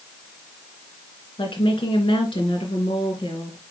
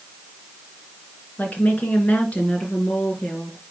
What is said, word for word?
like making a mountain out of a molehill.